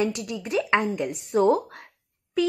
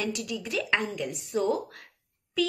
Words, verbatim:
ninety degree angle. So P